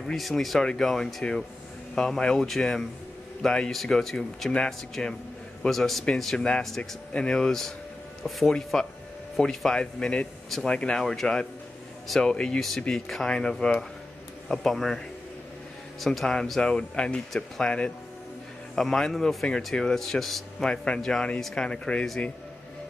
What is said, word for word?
Recently started going to uh, my old gym that I used to go to, gymnastic gym, was a Spins Gymnastics, and it was a forty-five, forty-five minute to like an hour drive. So it used to be kind of a, a bummer. Sometimes I would I need to plan it. Uh, mind the middle finger too. That's just my friend Johnny. He's kind of crazy.